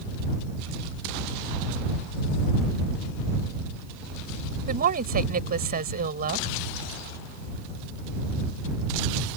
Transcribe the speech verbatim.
Good morning, Saint Nicholas, says Ill Love.